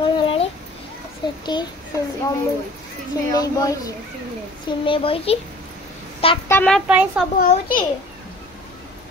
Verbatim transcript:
ସେଠି ସିମେଇ ବଇଛି ସିମେଇ ବଇଛି ଟାଟା ମା ପାଇଁ ସବୁ ହଉଛି।